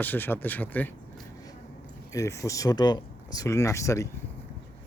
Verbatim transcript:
সাথে সাথে এই ছোট চুল নার্সারি